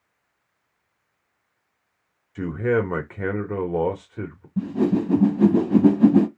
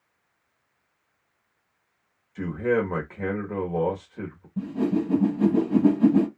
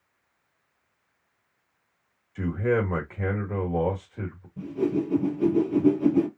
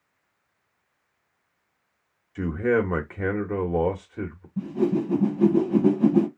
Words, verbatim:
To him, a Canada lost his